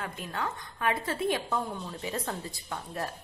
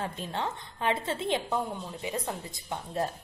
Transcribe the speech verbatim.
அப்படின்னா அடுத்தது எப்போ அவங்க மூணு பேரை சந்திச்சுப்பாங்க?